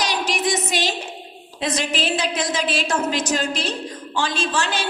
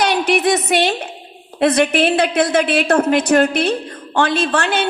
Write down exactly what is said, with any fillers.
entity is the same, is retained till the date of maturity. Only one entity